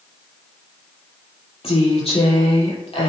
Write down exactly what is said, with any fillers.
D J